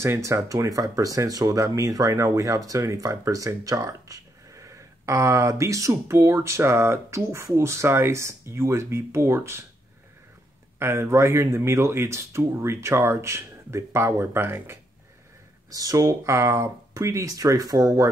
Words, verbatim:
at twenty-five percent. So that means right now we have seventy-five percent charge. Uh, this supports uh, two full-size U S B ports. And right here in the middle, it's to recharge the power bank. So uh, pretty straightforward.